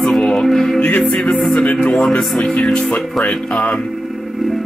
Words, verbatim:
You can see this is an enormously huge footprint. Um,